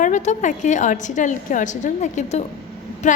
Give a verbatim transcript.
পারবে তো নাকি অরিজিনাল কি অরিজিনাল না, কিন্তু